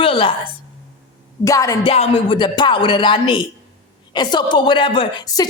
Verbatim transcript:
realize God endowed me with the power that I need. And so for whatever situation